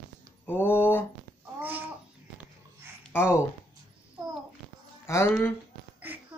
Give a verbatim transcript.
O O O Ang